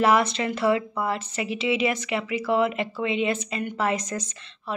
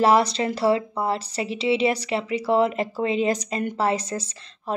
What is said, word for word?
last and third part Sagittarius, Capricorn, Aquarius and Pisces.